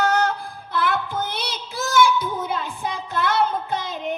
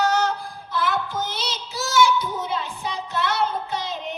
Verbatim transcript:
आप एक अधूरा सा काम करे।